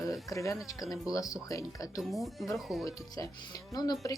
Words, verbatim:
кров'яночка не була сухенька, тому враховуйте це. Ну, наприклад,